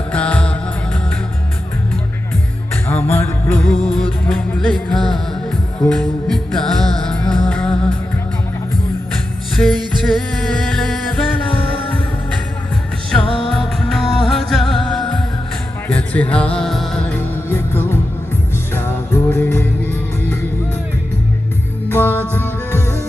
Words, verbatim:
আমার প্রথম লেখা কবিতা সেই ছেলেবেলা স্বপ্ন হাজার গেছে হারিয়ে কোন সাগরে মাঝিরে